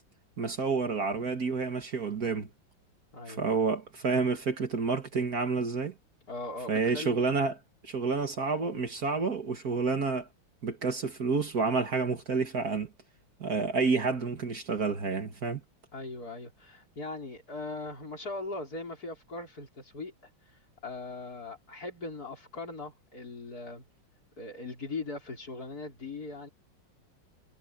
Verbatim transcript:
مصور العربية دي وهي ماشية قدامه. ايوه. فهو فاهم فكرة الماركتينج عاملة ازاي. اه اه فهي بتخلي. شغلانة شغلانة صعبة، مش صعبة، وشغلانة بتكسب فلوس، وعمل حاجة مختلفة عن آه، أي حد ممكن يشتغلها، يعني فاهم. ايوه ايوه. يعني آه ما شاء الله، زي ما في افكار في التسويق، آه احب ان افكارنا ال- الجديدة في الشغلانات دي يعني